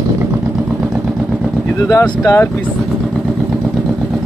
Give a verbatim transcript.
இதுதான் star piece.